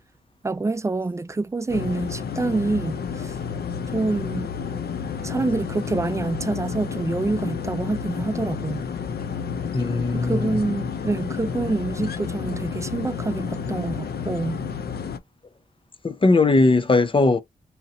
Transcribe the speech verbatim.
라고 해서 근데 그곳에 있는 식당이 좀 사람들이 그렇게 많이 안 찾아서 좀 여유가 있다고 하기는 하더라고요. 음, 그분, 네, 그분 음식도 저는 되게 신박하게 봤던 것 같고, 흑백 요리사에서